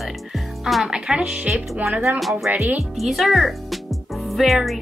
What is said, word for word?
Um, I kind of shaped one of them already. These are very